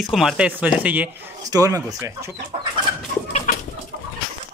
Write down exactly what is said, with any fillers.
इसको मारता है, इस वजह से ये स्टोर में घुस रहा है। छुप